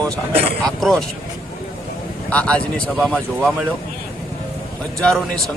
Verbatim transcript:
સામેનો આક્રોશ આ આજની સભામાં જોવા મળ્યો. હજારોની